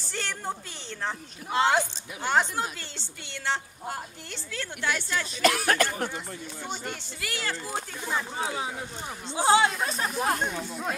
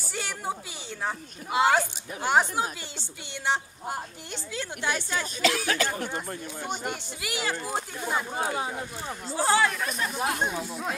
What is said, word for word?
Sinu pīna, asnu bīspīna, bīspīnu taisa švīna, sūdīs vija kūtikna.